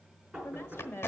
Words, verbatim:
For master